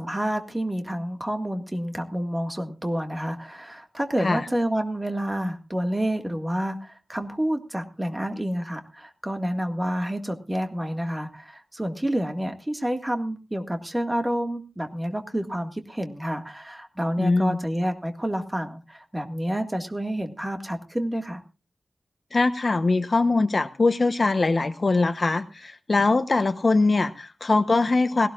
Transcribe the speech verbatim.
มภาษณ์ที่มีทั้งข้อมูลจริงกับมุมมองส่วนตัวนะคะ ถ้าเกิดค่ว่าเจะ อวันเวลา ตัวเลข หรือว่าคำพูดจากแหล่งอ้างอิงอะค่ะ ก็แนะนำว่าให้จดแยกไว้นะคะ ส่วนที่เหลือเนี่ยที่ใช้คำเกี่ยวกับเชิงอารมณ์ แบบเนี้ยก็คือความคิดเห็นค่ะ เราอเืนี่ยก็ม จะแยกไว้คนละฝั่ง แบบเนี้ยจะช่วยให้เห็นภาพชัดขึ้นด้วยค่ะ ถ้าข่าวมีข้อมูลจากผู้เชี่ยวชาญหลาย ๆ คนล่ะคะ แล้วแต่ละคนเนี่ยเขาก็ให้ความ